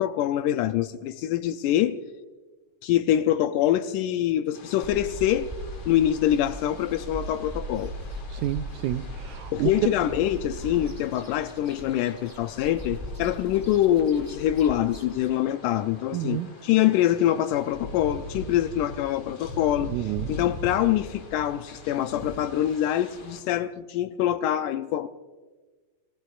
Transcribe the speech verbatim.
protocolo, na verdade. Você precisa dizer que tem protocolo e se você precisa oferecer no início da ligação para a pessoa anotar o protocolo. Sim, sim. Porque antigamente, assim, muito tempo atrás, principalmente na minha época de call center, era tudo muito desregulado, assim, desregulamentado. Então, assim, uhum. tinha empresa que não passava protocolo, tinha empresa que não acabava protocolo. Uhum. Então, para unificar um sistema só para padronizar, eles disseram que tinha que colocar, inform...